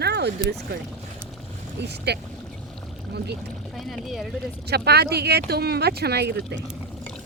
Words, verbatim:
ಉದುರಿಸ್ಕೊಳ್ಳಿ. ಇಷ್ಟೇ ಮುಗಿ. ಫೈನಲಿ ಎರಡು ರೆಸಿಪಿ ಚಪಾತಿಗೆ ತುಂಬ ಚೆನ್ನಾಗಿರುತ್ತೆ.